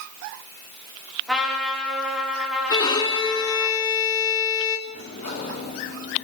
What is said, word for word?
(no speech)